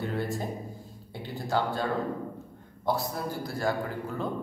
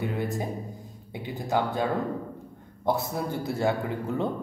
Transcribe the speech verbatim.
রয়েছে। একটি হচ্ছে তাপ জারণ, অক্সিজেনযুক্ত যে আকরিকগুলো